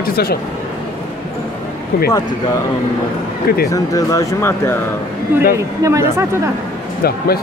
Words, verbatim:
Știți așa? Cum e? Poate, dar... Um, cât e? Sunt la jumatea... Dureri. Da. Ne-a mai lăsat odată. Da, mai